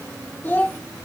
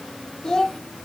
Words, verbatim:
Yes.